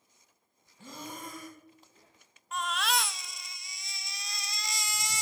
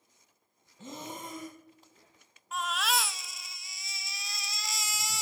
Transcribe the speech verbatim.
(no speech)